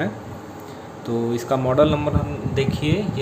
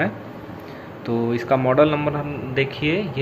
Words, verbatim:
है। तो इसका मॉडल नंबर हम देखिए,